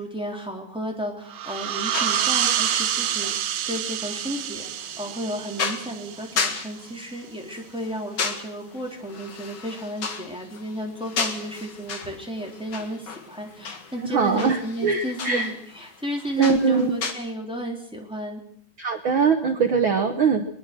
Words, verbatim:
煮点好喝的呃饮品，这样其实自己对这个身体呃会有很明显的一个改善，其实也是可以让我在这个过程中觉得非常的解压。毕竟像做饭这个事情，我本身也非常的喜欢。那真的好，很今天谢谢你，就是谢谢你这么多建议，我都很喜欢。好的，嗯，回头聊，嗯。